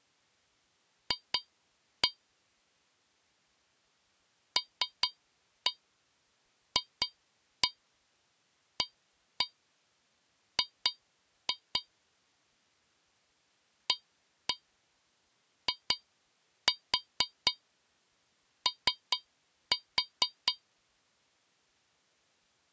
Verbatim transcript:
(no speech)